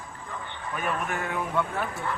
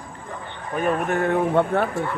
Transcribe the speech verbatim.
ওই যে ওদের এরকম ভাবনা।